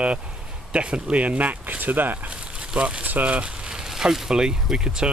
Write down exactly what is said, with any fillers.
Uh, definitely a knack to that, but uh, hopefully we could turn